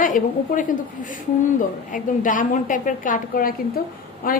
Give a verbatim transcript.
এবং উপরে কিন্তু খুব সুন্দর একদম ডায়মন্ড টাইপের কাট করা, কিন্তু অনেক